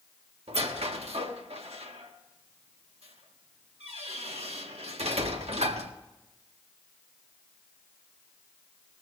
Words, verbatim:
(no speech)